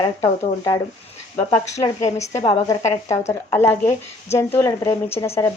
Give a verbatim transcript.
Connect అవుతూ ఉంటాడు. పక్షులను ప్రేమిస్తే బాబాగారు కనెక్ట్ అవుతారు. అలాగే జంతువులను ప్రేమించినా సరే